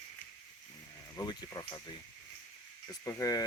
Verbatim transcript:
великі проходи. ес пе ге